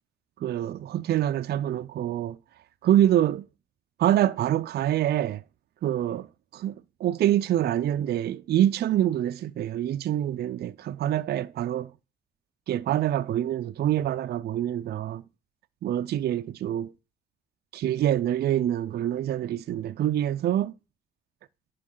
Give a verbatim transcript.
그 호텔 하나 잡아놓고 거기도 바다 바로 가에 그 꼭대기층은 아니었는데 이 층 정도 됐을 거예요. 이 층 정도 됐는데 바닷가에 바로 이렇게 바다가 보이면서 동해 바다가 보이면서 멋지게 이렇게 쭉 길게 널려 있는 그런 의자들이 있었는데 거기에서